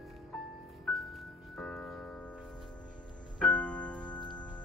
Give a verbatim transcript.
(no speech)